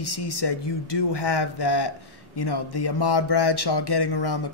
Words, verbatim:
C said, you do have that, you know, the Ahmad Bradshaw getting around the